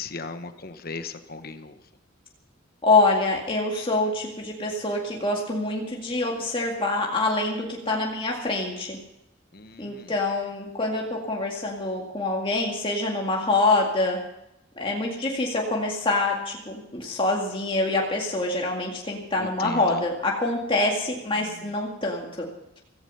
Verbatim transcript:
iniciar uma conversa com alguém novo? Olha, eu sou o tipo de pessoa que gosto muito de observar além do que está na minha frente. Hum, Então, quando eu estou conversando com alguém, seja numa roda, é muito difícil eu começar, tipo, sozinha, eu e a pessoa. Geralmente tem que estar numa entendo. roda. Acontece, mas não tanto.